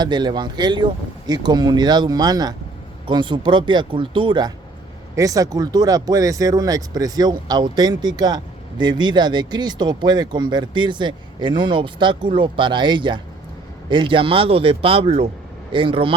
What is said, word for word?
del Evangelio y comunidad humana, con su propia cultura. Esa cultura puede ser una expresión auténtica de vida de Cristo o puede convertirse en un obstáculo para ella. El llamado de Pablo en Romanos